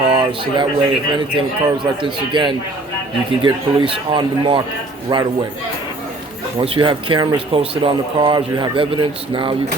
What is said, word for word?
Uh, so that way, if anything occurs like this again, you can get police on the mark right away. Once you have cameras posted on the cars, you have evidence, now you